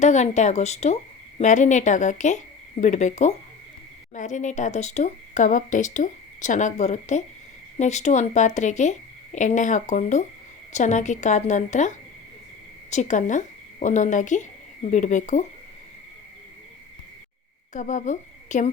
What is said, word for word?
ಅರ್ಧ ಗಂಟೆ ಆಗೋಷ್ಟು ಮ್ಯಾರಿನೇಟ್ ಆಗೋಕ್ಕೆ ಬಿಡಬೇಕು. ಮ್ಯಾರಿನೇಟ್ ಆದಷ್ಟು ಕಬಾಬ್ ಟೇಸ್ಟು ಚೆನ್ನಾಗಿ ಬರುತ್ತೆ. ನೆಕ್ಸ್ಟು ಒಂದು ಪಾತ್ರೆಗೆ ಎಣ್ಣೆ ಹಾಕ್ಕೊಂಡು ಚೆನ್ನಾಗಿ ಕಾದ ನಂತರ ಚಿಕನ್ನ ಒಂದೊಂದಾಗಿ ಬಿಡಬೇಕು. ಕಬಾಬು ಕೆಂಪು